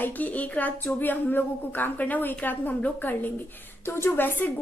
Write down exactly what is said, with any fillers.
कि एक रात जो भी हम लोगों को काम करना है वो एक रात में हम लोग कर लेंगे। तो जो वैसे